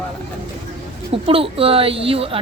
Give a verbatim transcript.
ఇప్పుడు ఈ